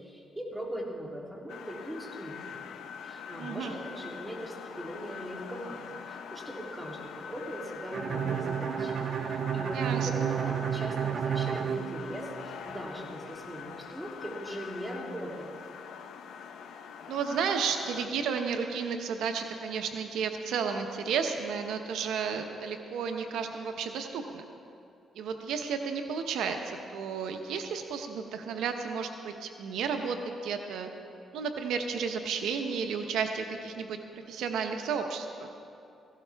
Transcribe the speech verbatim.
и пробовать новые форматы и инструменты. А можно также менять распределение в команде, ну, чтобы каждый попробовал себя в новой задаче. И Ясно. это часто возвращает интерес, даже если смена обстановки уже не работает. Ну вот знаешь, делегирование рутинных задач — это, конечно, идея в целом интересная, но это же далеко не каждому вообще доступно. И вот если это не получается, то есть ли способы вдохновляться, может быть, вне работы где-то? Ну, например, через общение или участие в каких-нибудь профессиональных сообществах?